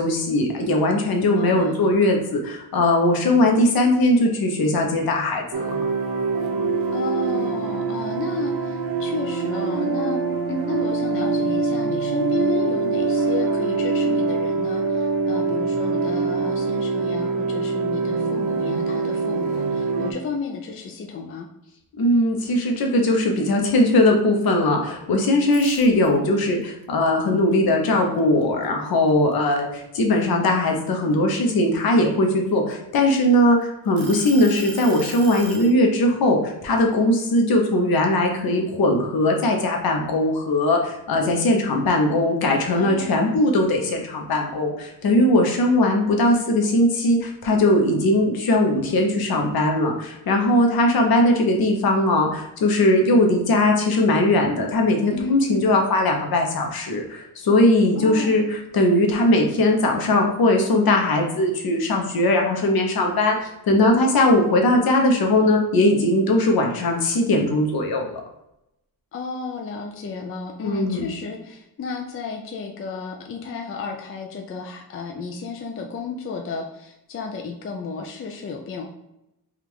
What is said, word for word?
休息，也完全就没有坐月子。呃，我生完第三天就去学校接大孩子了。哦哦，那确实哦，那嗯，那我想了解一下，你身边有哪些可以支持你的人呢？呃，比如说你的先生呀，或者是你的父母呀，他的父母，有这方面的支持系统吗？嗯，其实这个就是比较欠缺的部分了。我先生是有，就是呃很努力的照顾我，然后呃基本上带孩子的很多事情他也会去做。但是呢，很不幸的是，在我生完一个月之后，他的公司就从原来可以混合在家办公和呃在现场办公，改成了全部都得现场办公。等于我生完不到四个星期，他就已经需要五天去上班了。然后他上班的这个地方哦，就是又离家其实蛮远的，他每天通勤就要花两个半小时，所以就是等于他每天早上会送大孩子去上学，然后顺便上班，等到他下午回到家的时候呢，也已经都是晚上七点钟左右了。哦，了解了，嗯，确嗯。实，那在这个一胎和二胎这个呃，你先生的工作的这样的一个模式是有变